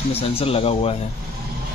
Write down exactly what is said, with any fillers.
इसमें सेंसर लगा हुआ है।